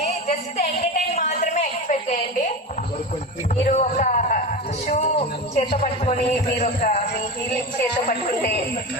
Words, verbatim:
Just entertain మాత్రమే expect చేయండి. మీరు ఒక షూ చేత పట్టుకొని మీరు ఒక మీ హీలింగ్ చేత పట్టుకుంటే